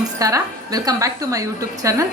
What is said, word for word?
ನಮಸ್ಕಾರ, welcome back to my YouTube channel.